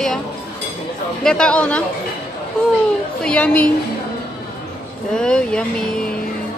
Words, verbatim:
Yeah. Letter O na. Ooh, so yummy. So yummy.